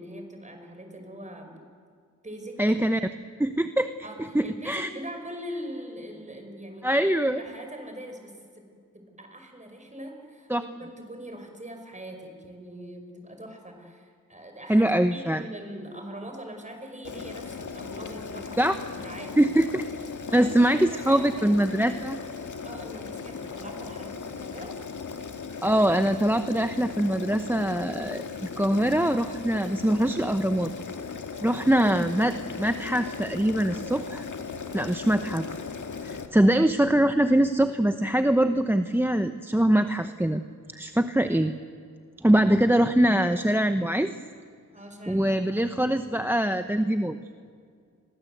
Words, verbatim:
اللي هي بتبقى الحالات اللي هو بيزك. اي كلام. اه البيزك بتاع كل ال... ال... يعني ايوه حياة المدارس، بس بتبقى احلى رحلة ممكن تحفه. تكوني رحتيها في حياتك، يعني بتبقى تحفة. آه، احنا حلوة قوي طالعين فعلا. من الاهرامات ولا مش عارفة، هي هي نفس الاهرامات اللي احنا صح. طالعينها من العادي. بس معاكي صحابك في المدرسة؟ اه انا صحيت طلعت رحلات قبل كده. اه انا طلعت رحلة في المدرسة القاهرة، رحنا بس ما رحناش الأهرامات. رحنا مت- متحف تقريبا الصبح. لا مش متحف، تصدقي مش فاكرة رحنا فين الصبح، بس حاجة برضو كان فيها شبه متحف كده، مش فاكرة ايه. وبعد كده رحنا شارع المعز، اه شارع وبالليل المعز. خالص بقى داندي مول.